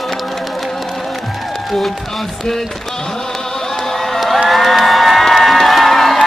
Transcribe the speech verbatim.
Und das wird